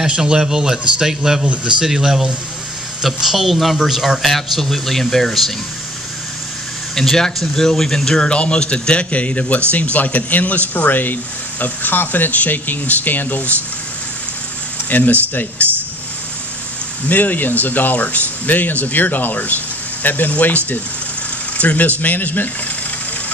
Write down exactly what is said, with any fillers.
national level, at the state level, at the city level, the poll numbers are absolutely embarrassing. In Jacksonville, we've endured almost a decade of what seems like an endless parade of confidence-shaking scandals and mistakes. Millions of dollars, millions of your dollars have been wasted through mismanagement,